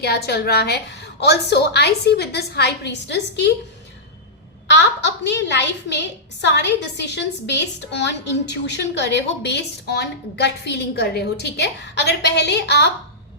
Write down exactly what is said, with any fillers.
क्या चल रहा है। Also I C with this high priestess कि आप अपने लाइफ में सारे डिसीजंस बेस्ड ऑन इंट्यूशन कर रहे हो, बेस्ड ऑन गट फीलिंग कर रहे हो, ठीक है। अगर पहले आप